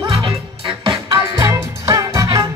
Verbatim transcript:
(no speech)